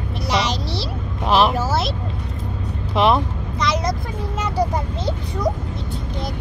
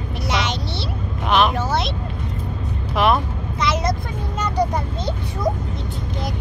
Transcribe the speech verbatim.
Mit Leinin, Leroy. Carlo Tonina do David, Chu,